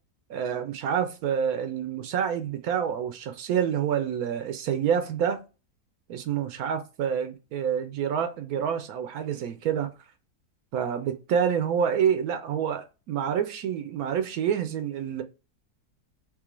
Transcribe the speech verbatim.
آه، مش عارف، آه، المساعد بتاعه او الشخصية اللي هو ال- السياف ده، اسمه مش عارف، آه، آه، جرا- جراس او حاجة زي كده. فبالتالي هو ايه، لا هو معرفش معرفش يهزم